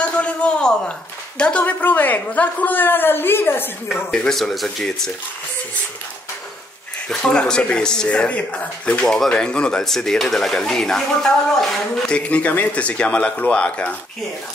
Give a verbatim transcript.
dato le uova. Da dove provengo? Dal culo della gallina, signore. E queste sono le saggezze. Sì, sì. Per chi non lo sapesse, le uova vengono dal sedere della gallina. Tecnicamente si chiama la cloaca. Che era?